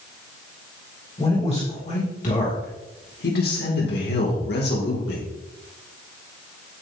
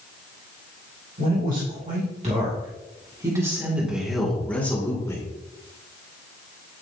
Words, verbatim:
When it was quite dark, he descended the hill resolutely.